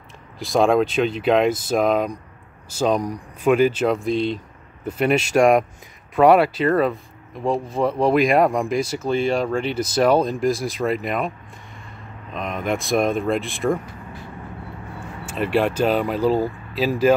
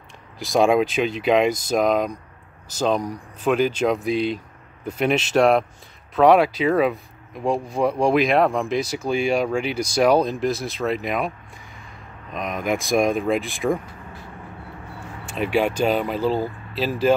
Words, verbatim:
Just thought I would show you guys um, some footage of the the finished uh, product here of what, what, what we have. I'm basically uh, ready to sell, in business right now. Uh, that's uh, the register. I've got uh, my little Indel